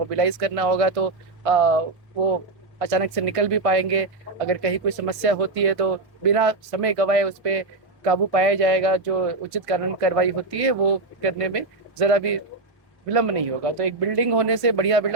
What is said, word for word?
Mobilise करना होगा तो आ, वो अचानक से निकल भी पाएंगे। अगर कहीं कोई समस्या होती है तो बिना समय गवाए उस पर काबू पाया जाएगा। जो उचित कानूनी कार्रवाई होती है वो करने में ज़रा भी विलम्ब नहीं होगा। तो एक बिल्डिंग होने से बढ़िया बिल्डिंग